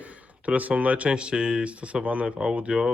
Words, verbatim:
które są najczęściej stosowane w audio.